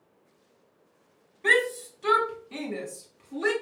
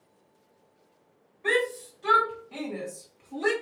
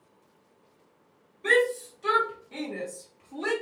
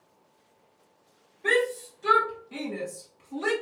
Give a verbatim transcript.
Mister Penis, please.